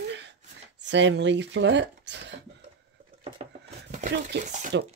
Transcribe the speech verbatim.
Same leaflet. I think it's stuck